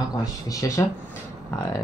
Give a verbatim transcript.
معكم عشري في الشاشة.